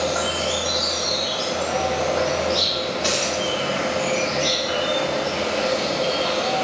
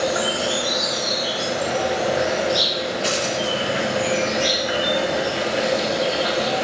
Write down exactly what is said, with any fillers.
(no speech)